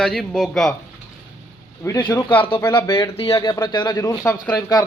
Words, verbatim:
ਜੀ ਮੋਗਾ। ਵੀਡੀਓ ਸ਼ੁਰੂ ਕਰਨ ਤੋਂ ਪਹਿਲਾਂ ਬੇਨਤੀ ਆ ਕਿ ਆਪਣਾ ਚੈਨਲ ਜਰੂਰ ਸਬਸਕ੍ਰਾਈਬ ਕਰ